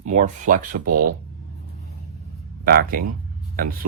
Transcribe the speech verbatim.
more flexible backing and